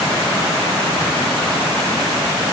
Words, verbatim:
(no speech)